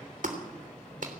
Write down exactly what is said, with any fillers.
(no speech)